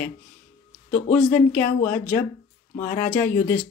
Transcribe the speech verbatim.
तो उस दिन क्या हुआ, जब महाराजा युधिष्ठिर